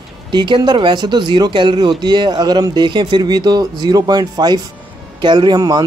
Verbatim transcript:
T के अंदर वैसे तो ज़ीरो कैलोरी होती है, अगर हम देखें फिर भी तो ज़ीरो पॉइंट फाइव कैलोरी हम मान